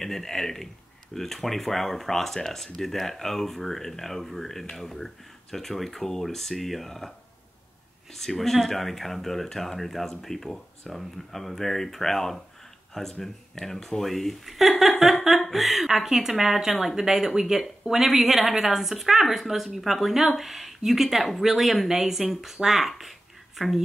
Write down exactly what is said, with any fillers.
and then editing. It was a twenty-four hour process. I did that over and over and over. So it's really cool to see uh, see what she's done and kind of build it to one hundred thousand people. So I'm, I'm a very proud husband and employee. I can't imagine like the day that we get, whenever you hit one hundred thousand subscribers, most of you probably know, you get that really amazing plaque from